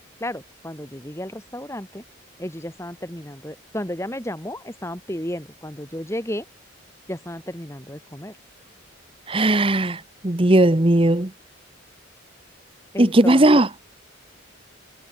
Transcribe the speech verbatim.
Claro, cuando yo llegué al restaurante, ellos ya estaban terminando de, cuando ella me llamó, estaban pidiendo. Cuando yo llegué, ya estaban terminando de comer. Dios mío. ¿Y qué Entonces, pasó?